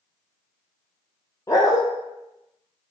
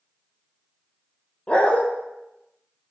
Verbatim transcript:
(no speech)